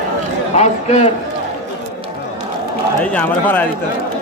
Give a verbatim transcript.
আজকে এই যে আমার পাড়ায় দিতে